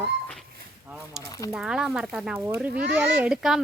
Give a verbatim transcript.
இந்த ஆலாமரத்தை நான் ஒரு வீடியோவில் எடுக்காமல்